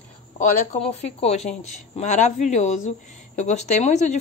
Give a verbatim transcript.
Olha como ficou, gente. Maravilhoso. Eu gostei muito de